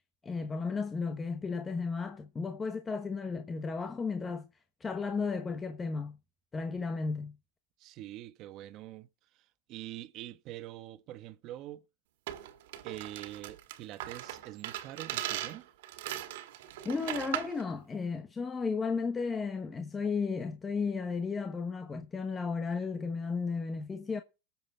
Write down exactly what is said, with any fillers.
Eh, por lo menos lo que es Pilates de mat, vos podés estar haciendo el, el trabajo mientras charlando de cualquier tema, tranquilamente. Sí, qué bueno. Y, y pero, por ejemplo, eh, Pilates es muy caro en tu zona. No, la verdad que no. Eh, yo igualmente eh, soy, estoy adherida por una cuestión laboral que me dan de beneficio.